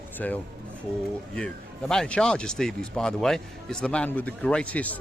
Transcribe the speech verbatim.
tale for you. The man in charge of Stevie's, by the way, is the man with the greatest